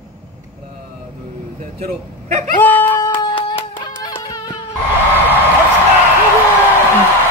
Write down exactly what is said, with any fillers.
하나, 둘, 셋, 제로.